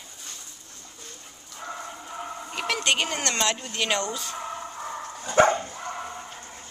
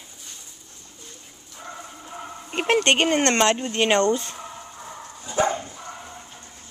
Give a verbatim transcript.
You've been digging in the mud with your nose.